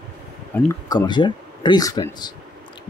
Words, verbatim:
and commercial trees friends.